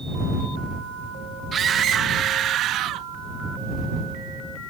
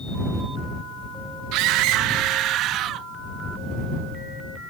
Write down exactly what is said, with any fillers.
(no speech)